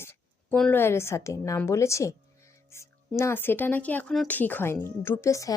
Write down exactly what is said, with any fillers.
কোন লয়ারের সাথে নাম বলেছি? না, সেটা নাকি এখনও ঠিক হয়নি। গ্রুপে স্যার